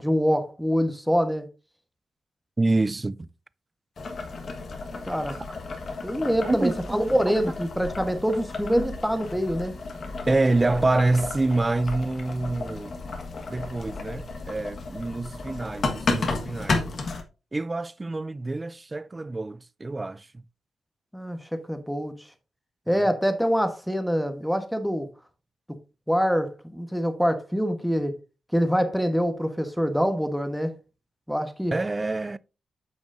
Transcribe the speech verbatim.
de um, ó- um olho só, né? Isso. Cara, eu lembro também. Você fala o Moreno, que praticamente todos os filmes ele tá no meio, né? É, ele aparece mais no... depois, né? É, nos finais, nos filmes finais. Eu acho que o nome dele é Shacklebolt, eu acho. Ah, Bolt. É, É. até tem uma cena, eu acho que é do, do quarto, não sei se é o quarto filme, que, que ele vai prender o professor Dumbledore, né? Eu acho que É,